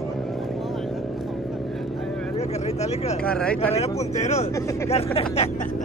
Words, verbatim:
Carrera itálica. Carrera itálica. Carrera punteros.